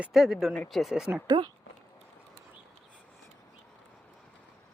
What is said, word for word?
చేస్తే అది డొనేట్ చేసేసినట్టు.